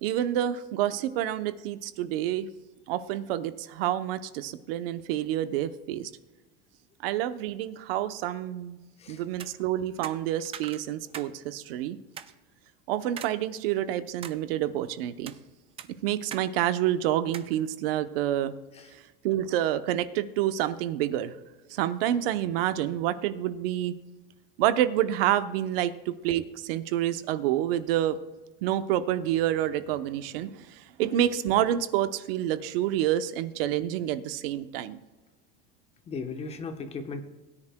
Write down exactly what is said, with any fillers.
Even the gossip around athletes today often forgets how much discipline and failure they've faced. I love reading how some women slowly found their space in sports history, often fighting stereotypes and limited opportunity. It makes my casual jogging feels like uh, feels uh, connected to something bigger. Sometimes I imagine what it would be, what it would have been like to play centuries ago with the no proper gear or recognition. It makes modern sports feel luxurious and challenging at the same time. The evolution of equipment